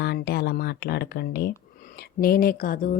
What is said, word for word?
అంటే అలా మాట్లాడకండి. నేనే కాదు